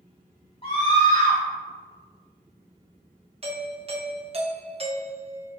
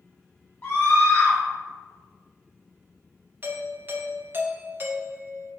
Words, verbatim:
(no speech)